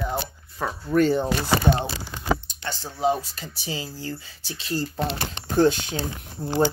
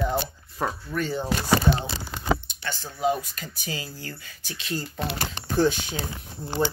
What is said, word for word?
though, for reals though. As the lows continue to keep on pushing what